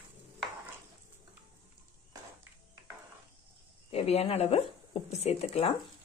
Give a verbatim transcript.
தேவையான அளவு உப்பு சேர்த்துக்கலாம்.